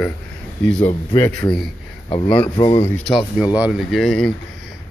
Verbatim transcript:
He's a veteran. I've learned from him. He's taught me a lot in the game.